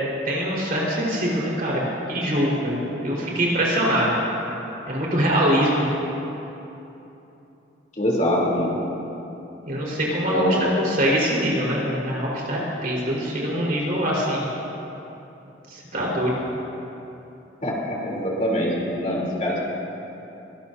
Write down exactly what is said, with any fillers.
Tem um certo sensível, viu, cara? Em jogo, velho. Eu fiquei impressionado. É muito realismo, né? Exato. Eu não sei como a Rockstar É, consegue esse nível, né, velho? A Rockstar é peso, eles chegam num nível assim, você tá doido. exatamente. Não, os caras